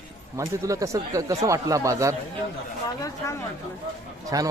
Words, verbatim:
म्हणजे तुला कसं कसं वाटला बाजार? बाजार छान वाटलं. छान